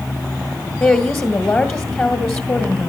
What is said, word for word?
They are using the largest caliber sporting gun.